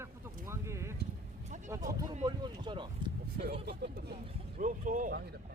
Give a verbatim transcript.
부터 공항에 첫 프로 멀리건 있잖아. 없어요. 왜 없어?